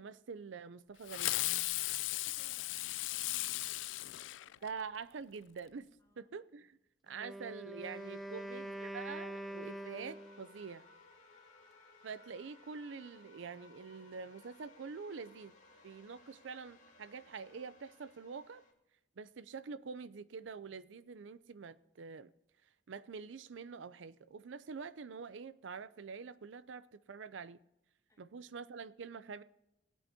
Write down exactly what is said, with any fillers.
ممثل مصطفى غريب. ده عسل جدا. عسل يعني كوميدي بقى وإفيهات فظيع. فتلاقيه كل ال... يعني المسلسل كله لذيذ، بيناقش فعلا حاجات حقيقية بتحصل في الواقع، بس بشكل كوميدي كده ولذيذ، ان انت ما ت... ما تمليش منه او حاجة، وفي نفس الوقت ان هو ايه، تعرف العيلة كلها تعرف تتفرج عليه، ما فيهوش مثلا كلمة خارجة